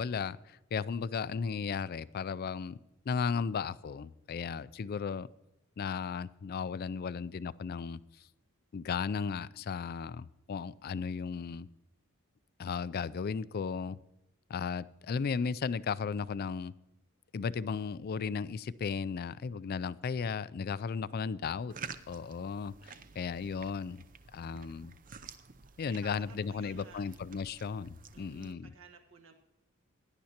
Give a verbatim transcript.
Wala. Kaya kumbaga ang nangyayari para bang nangangamba ako. Kaya siguro na nawawalan-walan din ako ng gana nga sa kung ano yung, ah, gagawin ko at alam mo yun minsan nagkakaroon ako ng iba't ibang uri ng isipin na, "Ay wag na lang kaya?" Nagkakaroon ako ng doubt, oo. Kaya yun, um, yun naghahanap din ako ng iba pang impormasyon, mm. Pakikipaghanap po ng